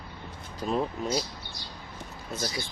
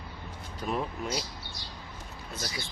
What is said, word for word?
Тому ми захистимо.